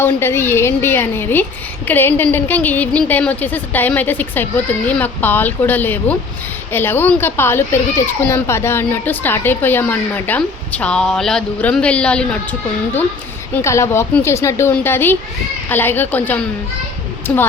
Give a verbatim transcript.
ఉంటుంది ఏంటి అనేది. ఇక్కడ ఏంటంటే ఇంకా ఈవినింగ్ టైం వచ్చేసి టైం అయితే సిక్స్ అయిపోతుంది. మాకు పాలు కూడా లేవు. ఎలాగో ఇంకా పాలు పెరుగు తెచ్చుకుందాం పదా అన్నట్టు స్టార్ట్ అయిపోయామన్నమాట. చాలా దూరం వెళ్ళాలి నడుచుకుంటూ. ఇంకా అలా వాకింగ్ చేసినట్టు ఉంటుంది. అలాగే కొంచెం